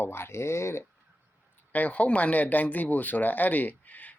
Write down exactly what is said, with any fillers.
ပါတယ်တဲ့အဲဟုတ်မှန်တဲ့အတိုင်းသိဖို့ဆိုတာအဲ့ဒီ